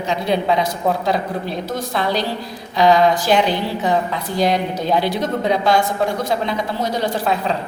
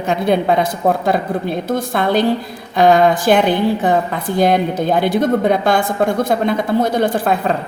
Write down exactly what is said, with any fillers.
Kardi dan para supporter grupnya itu saling uh, sharing ke pasien gitu ya. Ada juga beberapa supporter group saya pernah ketemu itu adalah survivor.